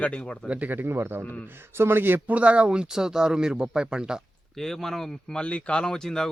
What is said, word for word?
Cutting పడుతుంది గట్టి cutting పడతా ఉంటుంది. సో మనకి ఎప్పుడు దాకా ఉంచుతారు మీరు బొప్పాయి పంట? ఏ మనం మళ్ళీ కాలం వచ్చిందా